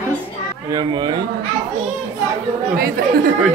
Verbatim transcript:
Minha mãe.